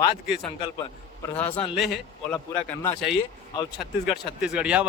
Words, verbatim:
बात के संकल्प प्रशासन ले है ओला पूरा करना चाहिए और छत्तीसगढ़ छत्तीसगढ़